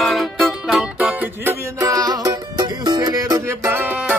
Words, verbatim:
Dá um toque divinal e o celeiro de bar.